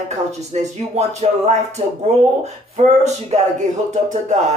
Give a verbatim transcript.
consciousness. You want your life to grow? First, you got to get hooked up to God.